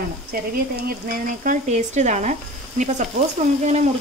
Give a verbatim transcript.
ചെറിയ തേങ്ങ ഇടുന്നതിനേക്കാൾ ടേസ്റ്റ് ഇതാണ്. ഇനിയിപ്പോൾ സപ്പോസ് നമുക്ക് ഇങ്ങനെ